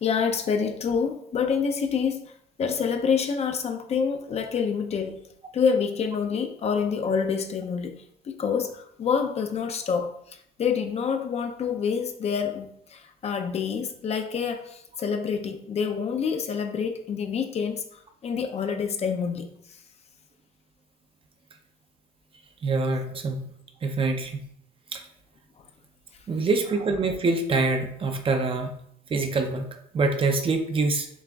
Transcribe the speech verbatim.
Yeah, it's very true. But in the cities, that celebration are something like a limited to a weekend only or in the holidays time only because work does not stop. They did not want to waste their uh, days like a celebrating. They only celebrate in the weekends in the holidays time only. Yeah, it's, um, definitely. Village people may feel tired after uh, physical work, but their sleep gives